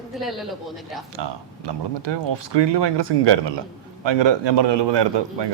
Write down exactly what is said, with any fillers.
ഇതിലല്ലല്ലോ പോകുന്നത് ഗ്രാഫ്. ആ നമ്മൾ മറ്റേ ഓഫ് സ്ക്രീനിൽ ഭയങ്കര സിങ്ക് ആയിരുന്നല്ലോ, ഭയങ്കര ഞാൻ പറഞ്ഞല്ലോ നേരത്തെ ഭയങ്കര